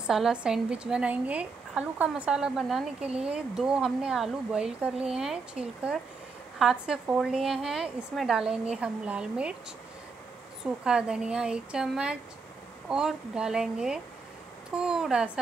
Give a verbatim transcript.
मसाला sandwich बनाएंगे। आलू का मसाला बनाने के लिए दो हमने आलू बॉईल कर लिए हैं, छीलकर हाथ से फोड़ लिए हैं। इसमें डालेंगे हम लाल मिर्च, सूखा धनिया एक चम्मच और डालेंगे थोड़ा सा